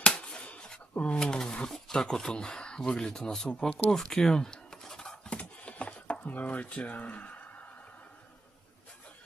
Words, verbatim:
Вот так вот он выглядит у нас в упаковке. Давайте